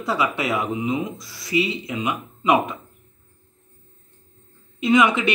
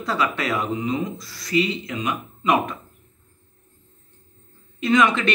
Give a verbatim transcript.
അടുത്ത കട്ടയാകുന്നു സി എന്ന നോട്ട്. ഇനി നമുക്ക്